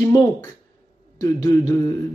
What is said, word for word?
qui manque de, de, de,